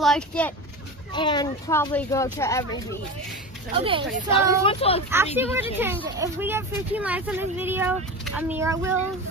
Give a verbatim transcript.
liked it and probably go to every beach. Okay, so actually we're gonna change it. If we get fifteen likes on this video, Amira will